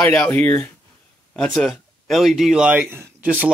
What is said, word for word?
light out here. That's a L E D light, just a